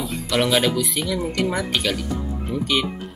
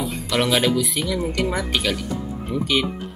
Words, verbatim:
Kalau nggak ada boostingan mungkin mati kali, mungkin.